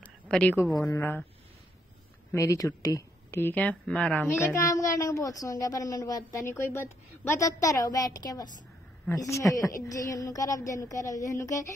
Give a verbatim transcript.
परी को बोल रहा मेरी छुट्टी, ठीक है मैं आराम कर। मुझे काम करने का बहुत शौक है पर मैंने बताता नहीं, कोई बत, बताता रहो बैठ के बस। अच्छा। इसमें जनु कर अब जनु कर अब जनु कर